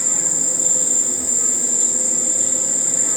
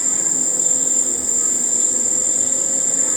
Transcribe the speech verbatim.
(no speech)